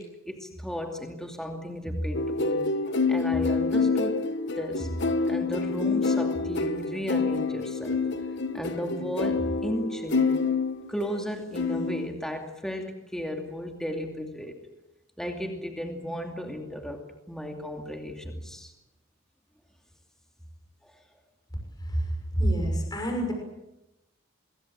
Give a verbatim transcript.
its thoughts into something repeatable. And I understood this, and the room subtly rearranged itself, and the wall inching closer in a way that felt careful, deliberate, like it didn't want to interrupt my comprehensions. Yes, and